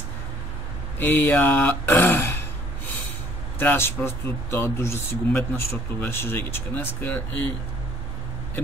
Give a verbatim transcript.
И а, трябваше просто този душ да си го метна, защото беше жегичка днеска и